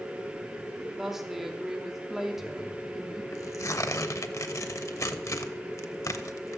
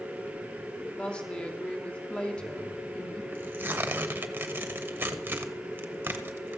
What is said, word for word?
Thus they agree with Plato.